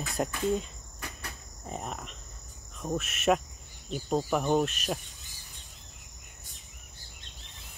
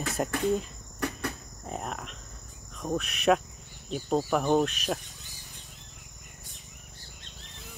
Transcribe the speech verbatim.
Essa aqui é a roxa, de polpa roxa.